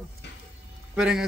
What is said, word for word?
Esperen,